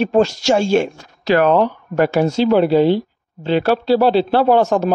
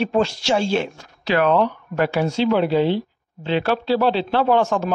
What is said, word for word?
की पोस्ट चाहिए। क्या वैकेंसी बढ़ गई? ब्रेकअप के बाद इतना बड़ा सदमा।